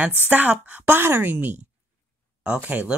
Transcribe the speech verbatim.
and stop bothering me. Okay, little